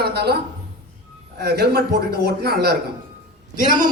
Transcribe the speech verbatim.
இருந்தாலும் ஹெல்மெட் போட்டுட்டு ஓட்டினா நல்லா இருக்கும். தினமும்